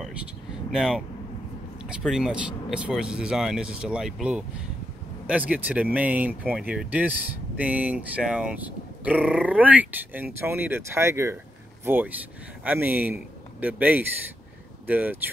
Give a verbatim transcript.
Now, it's pretty much, as far as the design, this is the light blue. Let's get to the main point here. This thing sounds great in Tony the Tiger voice. I mean, the bass, the